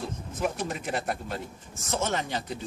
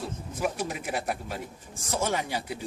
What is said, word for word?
Sebab itu mereka datang kembali. Soalannya kedua.